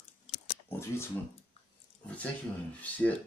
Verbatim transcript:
Вот видите, мы вытягиваем все